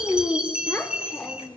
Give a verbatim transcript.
Okay.